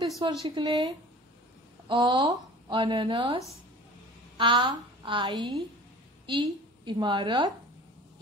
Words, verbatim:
ते स्वर शिकले. अ अननस, आ आई, ई इमारत,